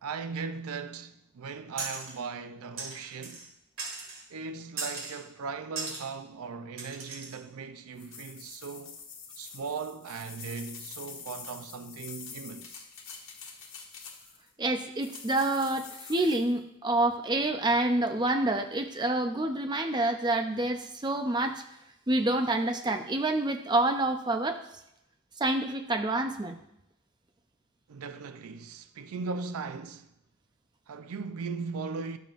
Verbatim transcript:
I get that when I am by the ocean. It's like a primal hum or energy that makes you feel so small and yet so part of something immense. Yes, it's the feeling of awe and wonder. It's a good reminder that there's so much we don't understand, even with all of our scientific advancement. Definitely. Speaking of science, have you been following